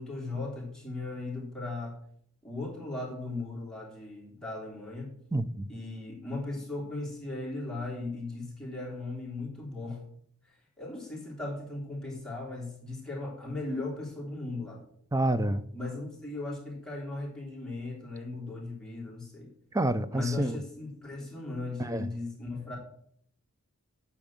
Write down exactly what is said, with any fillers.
Jota tinha ido para o outro lado do muro lá de, da Alemanha Uhum. e uma pessoa conhecia ele lá e, e disse que ele era um homem muito bom. Eu não sei se ele estava tentando compensar, mas disse que era uma- a melhor pessoa do mundo lá. Cara, Mas eu não sei, eu acho que ele caiu no arrependimento, né? Ele mudou de vida, não sei. cara, Mas eu achei assim, assim impressionante. Ele é, disse uma frase.